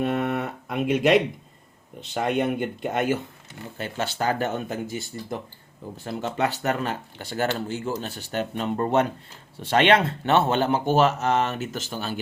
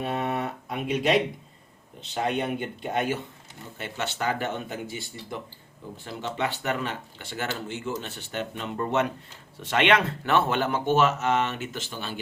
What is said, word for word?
uh, angle guide. So, sayang yun kaayo. No? Kay plastada on tang gis dito. So, basta maka-plaster na, kasagaran mo igo na sa step number one. So, sayang, no? Wala makuha ang uh, dito sa angle.